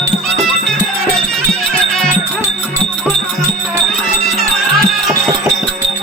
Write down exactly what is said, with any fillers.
(no speech)